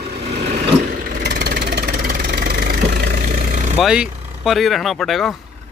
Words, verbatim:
भाई पर ही रहना पड़ेगा।